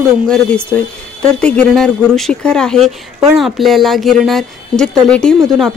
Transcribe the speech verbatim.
डोंगर दिसतोय तर ते गिरनार गुरुशिखर आहे. पण आपल्याला गिरनार म्हणजे तलेटीमधून